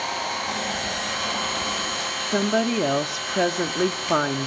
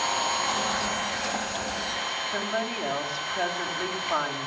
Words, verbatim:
Somebody else presently finds